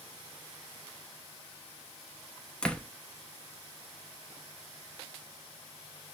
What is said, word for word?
(no speech)